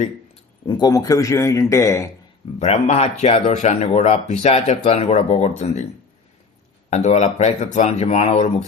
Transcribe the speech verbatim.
ఇంకో ముఖ్య విషయం ఏంటంటే బ్రహ్మహత్యా దోషాన్ని కూడా, పిశాచత్వాన్ని కూడా పోగొడుతుంది. అందువల్ల ప్రేతత్వం నుంచి మానవులు ముక్తి